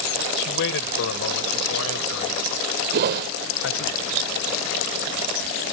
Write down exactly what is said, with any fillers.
She waited for a moment before answering. I just...